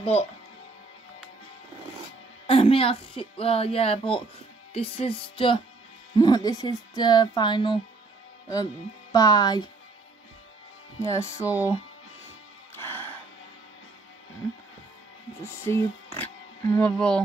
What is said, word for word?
But I mean, I see, well, yeah, but this is the this is the final um, buy. Yeah, so just see more.